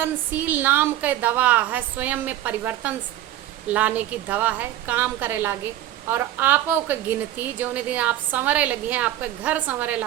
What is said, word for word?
परिवर्तनशील नाम के दवा है, स्वयं में परिवर्तन लाने की दवा है, काम करे लागे। और आपो के गिनती जो दिन आप संवरे लगी हैं, आपके घर संवरे